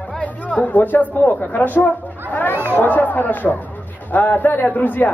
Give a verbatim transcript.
Вот сейчас плохо, хорошо? Хорошо. Вот сейчас хорошо. А, далее, друзья.